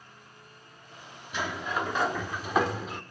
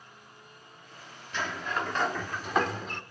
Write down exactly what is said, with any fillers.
(no speech)